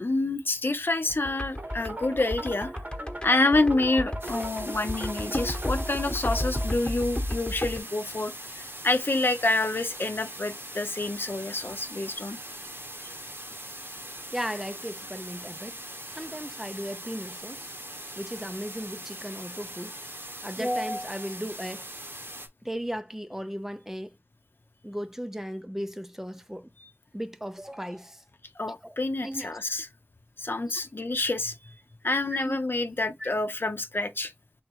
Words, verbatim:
Mm, stir fries are a good idea. I haven't made uh, one in ages. What kind of sauces do you usually go for? I feel like I always end up with the same soya sauce based on. Yeah, I like to experiment a bit. Sometimes I do a peanut sauce, which is amazing with chicken or tofu. Other times I will do a teriyaki or even a gochujang based sauce for bit of spice. Oh, peanut sauce. Sounds delicious. I have never made that uh, from scratch.